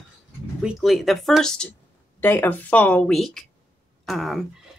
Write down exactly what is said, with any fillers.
weekly, the first day of fall week. Um,